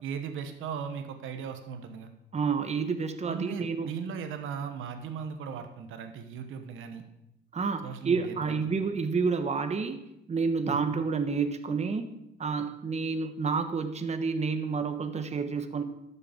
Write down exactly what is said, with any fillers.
ఏది బెస్టో మీకొక ఐడియా వస్తూ ఉంటుందిగా. ఆ! ఏది బెస్టో అది ఓన్లీ నేను దీనిలో ఏదన్నా మాధ్యమాలను కూడా వాడుతుంటారా? అంటే యూట్యూబ్‌ని గాని, ఆ! సోషల్ ఇ మీడియా ఆ! ఇట్లాంటివి? ఇవి గు ఇవి గూడా వాడి, నేను హ్మ్. దాంట్లో గూడా నేర్చుకొని, ఆహ్, నేను నాకు వచ్చినది నేను మరొకరితో షేర్ చేసుకొని